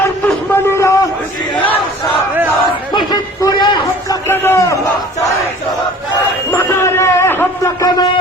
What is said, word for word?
দুশ্মনীরা মসজিদপুরে হামলা কেন, মাজারে হামলা কেন?